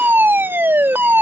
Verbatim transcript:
(no speech)